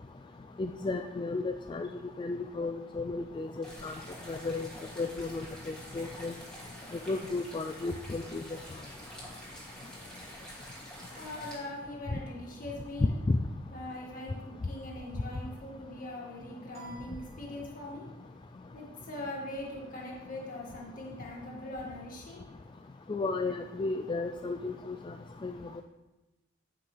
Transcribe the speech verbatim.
Exactly, and that sanctuary can be found in so many places, can't it? Whether it's a quiet moment of meditation, a good book, or a beautiful piece of art. Or uh, even a delicious meal. Uh, I find cooking and enjoying food to be a very grounding experience for me. It's a way to connect with uh, something tangible or nourishing. Oh, I agree. There is something so satisfying about